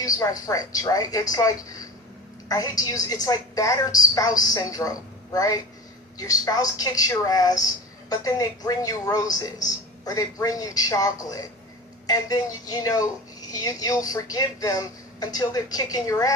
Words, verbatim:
use my French, right? It's like, I hate to use, it's like battered spouse syndrome, right? Your spouse kicks your ass, but then they bring you roses or they bring you chocolate. And then, you know, you, you'll forgive them until they're kicking your ass.